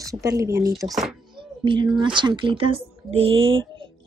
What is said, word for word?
súper livianitos. Miren, unas chanclitas de